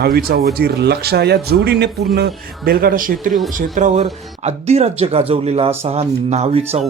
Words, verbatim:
दहावीचा वजीर लक्षा या जोडीने पूर्ण बैलगाडा क्षेत्र क्षेत्रावर अधिराज्य गाजवलेला असा हा न्हावीचा